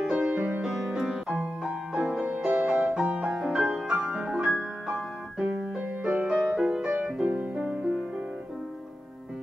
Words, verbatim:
(no speech)